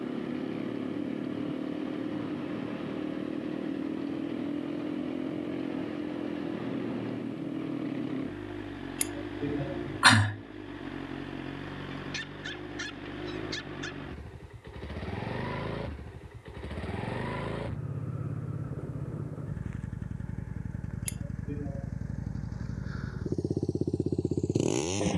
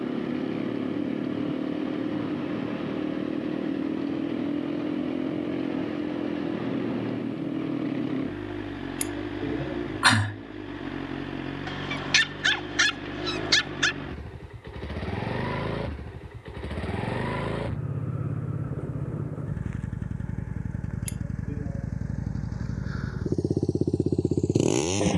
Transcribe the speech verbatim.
(no speech)